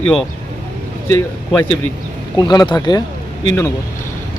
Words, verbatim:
ইয়ো খোয়াইচেবরি। কোনখানে থাকে? ইন্দ্রনগর।